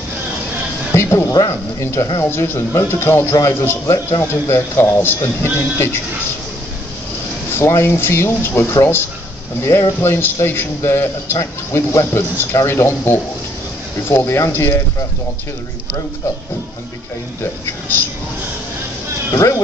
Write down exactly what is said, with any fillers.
People ran into houses and motor car drivers leapt out of their cars and hid in ditches. Flying fields were crossed and the aeroplanes stationed there attacked with weapons carried on board before the anti-aircraft artillery broke up and became dangerous. The railway